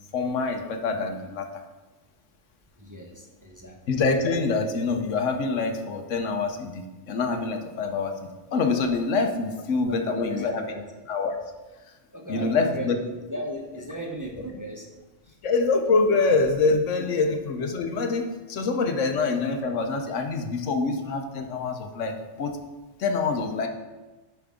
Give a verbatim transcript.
Former is better than the latter. Yes, It's exactly. like saying that you know you are having light for ten hours a day. You're not having light for five hours a day. All of a sudden, life will feel Okay, better when you are having ten hours. okay, You know, I life will progress. better. Yeah, is there even a progress? There is no progress. There's barely any progress. So imagine, so somebody that is now enjoying five hours, now say at least before we used to have ten hours of light, but ten hours of light